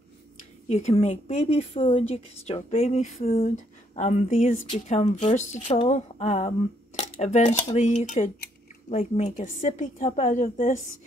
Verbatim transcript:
You can make baby food, you can store baby food. Um, these become versatile. Um, eventually you could like make a sippy cup out of this.